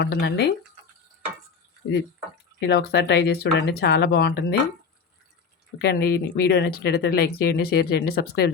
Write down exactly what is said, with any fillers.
ఉంటుందండి. ఇది ఇలా ఒకసారి ట్రై చేసి చూడండి, చాలా బాగుంటుంది. ఓకే అండి, వీడియో నచ్చినట్లయితే లైక్ చేయండి, షేర్ చేయండి, సబ్స్క్రైబ్